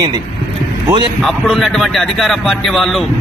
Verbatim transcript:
అప్పుడున్నటువంటి అధికార పార్టీ వాళ్ళు